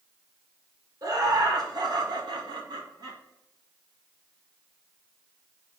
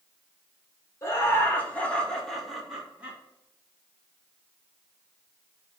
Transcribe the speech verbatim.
(no speech)